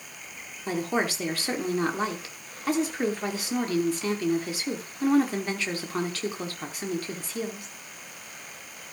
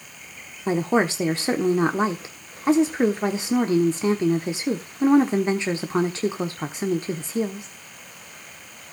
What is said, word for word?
By the horse they are certainly not liked, as is proved by the snorting and stamping of his hoof when one of them ventures upon a too close proximity to his heels.